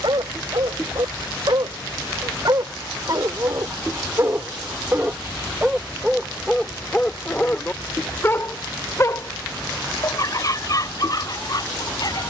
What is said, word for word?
(no speech)